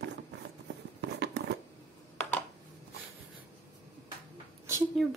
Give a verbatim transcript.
Can you